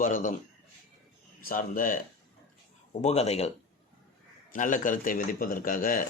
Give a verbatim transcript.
பாரதம் சார்ந்த உபகதைகள் நல்ல கருத்தை விதைப்பதற்காக